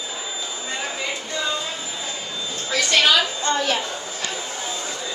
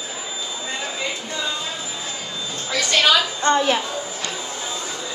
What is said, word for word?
Are you staying on? Uh, yeah.